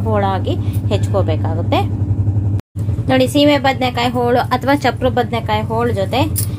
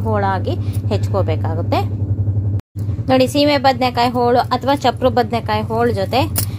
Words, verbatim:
ಹೋಳಾಗಿ ಹೆಚ್ಕೋಬೇಕಾಗುತ್ತೆ ನೋಡಿ. ಸೀಮೆ ಬದನೆಕಾಯಿ ಹೋಳು ಅಥವಾ ಚಪ್ರ ಬದನೆಕಾಯಿ ಹೋಳು ಜೊತೆ